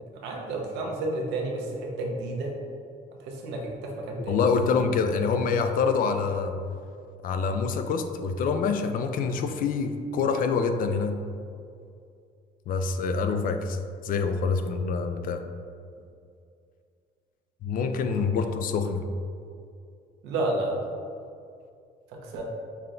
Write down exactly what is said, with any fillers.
عارف لو طلعنا صدر تاني بس حتة جديدة هتحس انك انت في مكان والله تاني. قلت لهم كده، يعني هم يعترضوا على على موسى كوست، قلت لهم ماشي احنا ممكن نشوف فيه كوره حلوه جدا هنا، بس قالوا فاكس زهقوا خالص من بتاع. ممكن بورتو السخنة. لا لا لا، فاكسان.